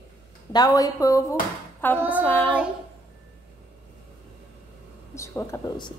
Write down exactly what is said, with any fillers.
Dá oi, povo. Fala pro pessoal. Oi. Deixa eu colocar pra você.